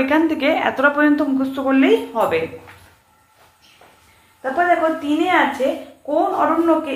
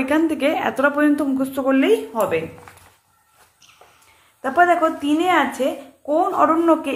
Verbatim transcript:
এখান থেকে এতটা পর্যন্ত মুখস্থ করলেই হবে। তারপর দেখো তিনে আছে কোন অরণ্যকে